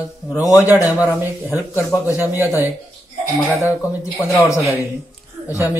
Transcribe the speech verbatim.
रंगोवच्या टायमार आमी हेल्प करपाक कशें आमी येताय. म्हाका आतां कमीत ती पंदरा वर्सां जाली अशें आमी